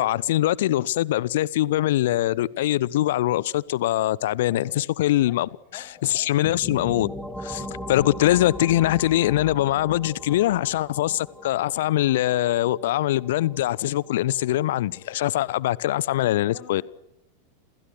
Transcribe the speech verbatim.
عارفين دلوقتي الويب سايت بقى بتلاقي فيه وبيعمل آه، ر- اي ريفيو على الويب سايت تبقى تعبانه. الفيسبوك هي المأمون، السوشيال ميديا نفسه المأمون. فانا كنت لازم اتجه ناحيه الايه، ان انا يبقى معايا بادجت كبيره عشان اعرف اوثق، اعرف اعمل آه، اعمل براند على الفيسبوك والانستجرام عندي، عشان اعرف بعد كده اعرف اعمل اعلانات كويس.